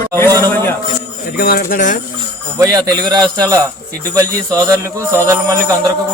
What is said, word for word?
ఉభయ తెలుగు రాష్ట్రాల సిద్దిపల్లి సోదరులకు సోదరులకు అందరికీ